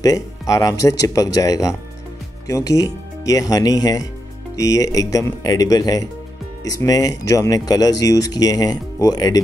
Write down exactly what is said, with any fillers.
पे आराम से चिपक जाएगा। क्योंकि ये हनी है तो ये एकदम एडिबल है। इसमें जो हमने कलर्स यूज़ किए हैं वो एडिबल